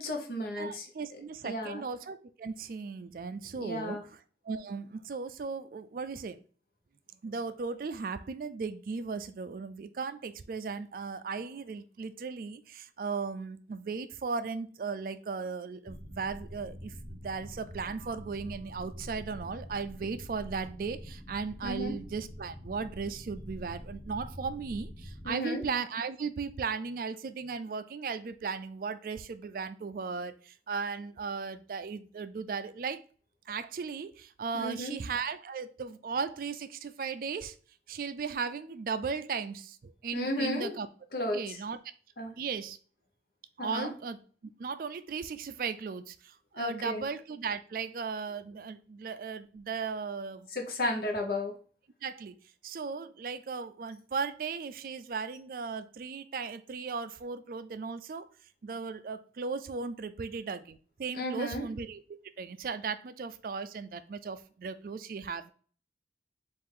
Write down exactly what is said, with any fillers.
of Uh, minutes. yes, in the second Yeah, also they can change, and so, yeah, um, so so what do we say? The total happiness they give us, ro- we can't express. And uh, I re- literally um, wait for, and uh, like uh, where uh, if there is a plan for going any outside and all, I'll wait for that day, and I'll mm-hmm, just plan what dress should be wear. Not for me, i will mm-hmm, plan I will be planning. I'll sitting and working, I'll be planning what dress should be worn to her. And uh, that, uh, do that, like, actually uh, she mm-hmm. had uh, the, all three hundred sixty-five days she'll be having double times in in the Mm-hmm. couple. Okay, Clothes. not, Uh, yes, all uh-huh. uh, not only three hundred sixty-five clothes, uh, Okay. double to that, like uh, the, uh, the six hundred above. exactly. So, like uh, one per day, if she is wearing uh, three ti- three or four clothes, then also the uh, clothes won't repeat it again. Same clothes won't Mm-hmm. be repeated again. So that much of toys and that much of the clothes she have.